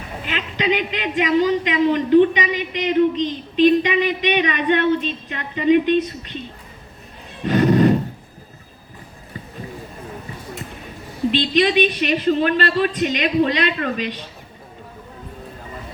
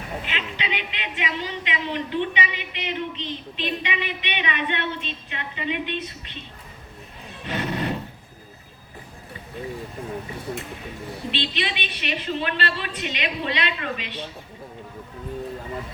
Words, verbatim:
একটা নেতে যেমন তেমন, দুটা নেতে রুগী, তিনটা নেতে রাজা উজির, চারটা নেতেই সুখী। দ্বিতীয় দৃশ্যে সুমন বাবুর ছেলে ভোলার প্রবেশ।